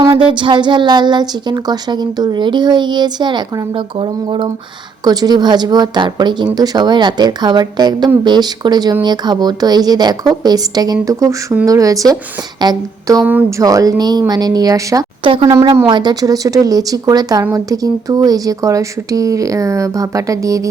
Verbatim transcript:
আমাদের ঝাল ঝাল লাল লাল চিকেন কষা কিন্তু রেডি হয়ে গিয়েছে। আর এখন আমরা গরম গরম কচুরি ভাজবো, আর তারপরে কিন্তু সবাই রাতের খাবারটা একদম বেশ করে জমিয়ে খাবো। তো এই যে দেখো পেস্টটা কিন্তু খুব সুন্দর হয়েছে, একদম ঝোল নেই, মানে নিরাশা। তো এখন আমরা ময়দা ছোট ছোট লেচি করে তার মধ্যে কিন্তু এই যে কড়াইশুঁটির ভাপাটা দিয়ে দিই।